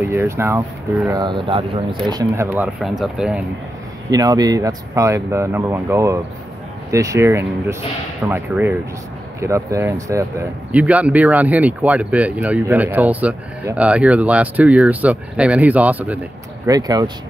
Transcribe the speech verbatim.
years now through uh, the Dodgers organization. Have a lot of friends up there, and you know, I'll be that's probably the number one goal of this year and just for my career. Just get up there and stay up there. You've gotten to be around Henny quite a bit. You know, you've yeah, been at Tulsa yeah. uh, here the last two years. So, yeah. Hey, man, he's awesome, isn't he? Great coach.